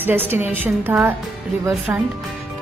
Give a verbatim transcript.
Destination था river front.